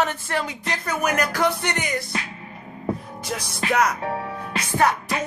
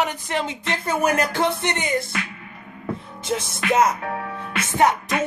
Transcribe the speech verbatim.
to tell me different when it comes to this. Just stop. Stop doing